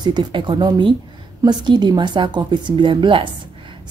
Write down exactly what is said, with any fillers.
positif ekonomi meski di masa COVID sembilan belas.